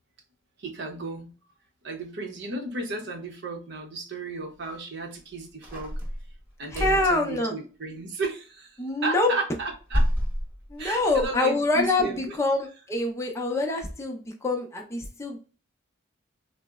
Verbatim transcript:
he can go. Like the prince, you know, the princess and the frog now, the story of how she had to kiss the frog and then it Hell turned into no. the prince. Nope. You're No, not I going would to kiss rather him. become a witch. I would rather still become, I be still